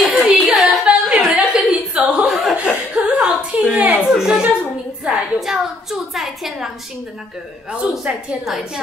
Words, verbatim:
自己一个人分，没有人要跟你走，很好听哎！这首歌叫什么名字啊？有叫住在天狼星的那个，然后住在天狼星。